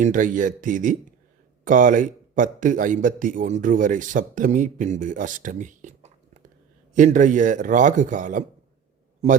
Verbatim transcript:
இன்றைய தேதி காலை பத்து ஐம்பத்தி ஒன்று வரை சப்தமி, பின்பு அஷ்டமி. இன்றைய ராகு காலம்